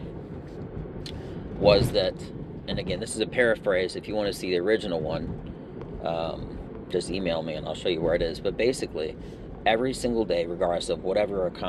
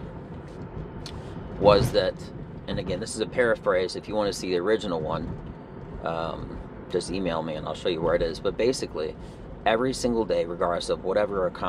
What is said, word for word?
was that, and again, this is a paraphrase. If you want to see the original one, um, just email me and I'll show you where it is. But basically, every single day, regardless of whatever account